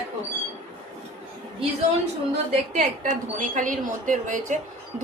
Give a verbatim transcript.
দেখো ভীষণ সুন্দর দেখতে, একটা ধনেখালির মধ্যে রয়েছে।